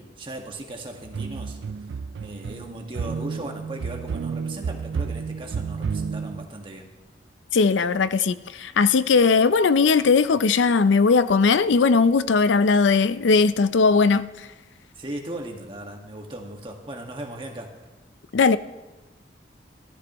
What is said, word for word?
ya de por sí que haya argentinos eh, es un motivo de orgullo. Bueno, puede que ver cómo nos representan, pero creo que en este caso nos representaron bastante bien. Sí, la verdad que sí. Así que, bueno, Miguel, te dejo que ya me voy a comer y bueno, un gusto haber hablado de, de esto, estuvo bueno. Sí, estuvo lindo, la verdad, me gustó, me gustó. Bueno, nos vemos, Bianca. Dale.